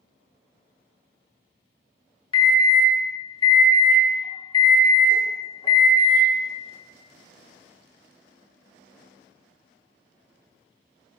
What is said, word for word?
(no speech)